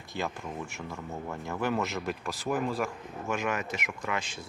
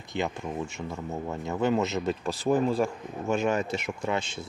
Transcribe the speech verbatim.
Я проводжу нормування. Ви, може бути, по-своєму вважаєте, що краще